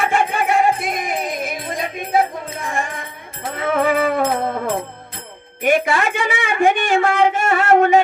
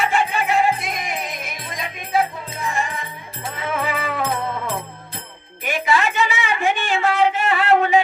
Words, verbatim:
एका जना धनी मार्ग हा उलट